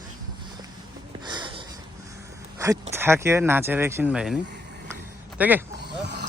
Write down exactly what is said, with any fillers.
थाक्यो नाचेर एकछिन भयो नि त्यो के